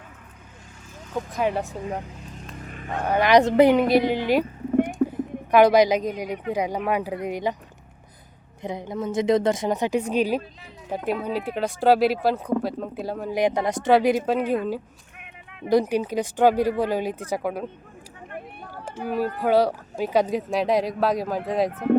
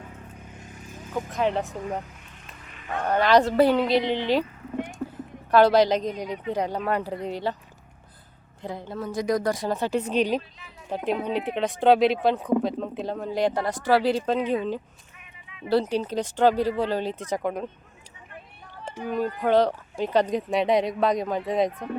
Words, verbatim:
खूप खायला सुंदर. आणि आज बहीण गेलेली काळूबाईला गेलेली फिरायला, मांढरदेवीला फिरायला म्हणजे देवदर्शनासाठीच गेली. तर ते म्हणले तिकडं स्ट्रॉबेरी पण खूप आहेत. मग तिला म्हणलं येताना स्ट्रॉबेरी पण घेऊन ये. दोन तीन किलो स्ट्रॉबेरी बोलवली तिच्याकडून. मी फळं विकत घेत नाही, डायरेक्ट बागेमध्ये जायचं.